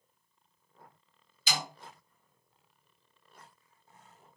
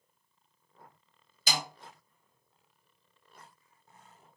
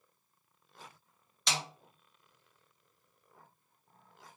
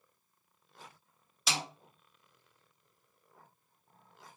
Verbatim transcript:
(no speech)